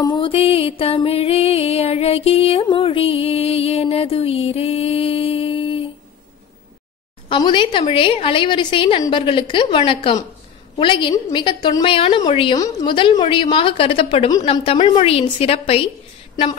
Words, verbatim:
அமுதே தமிழே அழகிய மொழியே எனதுயிரே. அமுதே தமிழே அலைவரிசை நண்பர்களுக்கு வணக்கம். உலகின் மிக தொன்மையான மொழியும் முதல் மொழியுமாக கருதப்படும் நம் தமிழ் மொழியின் சிறப்பை நம்